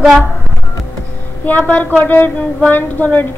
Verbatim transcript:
यहाँ पर quarter one two thousand